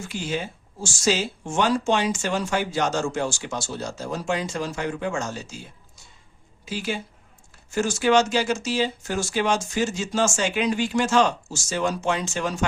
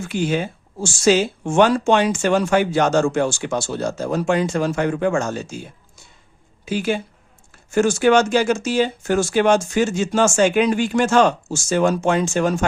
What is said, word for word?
की है उससे वन पॉइंट सेवन फाइव ज़्यादा रुपया उसके पास हो जाता है, वन पॉइंट सेवन फाइव रुपया बढ़ा लेती है। ठीक है, फिर उसके बाद क्या करती है, फिर उसके बाद फिर जितना सेकेंड वीक में था उससे वन पॉइंट सेवन फाइव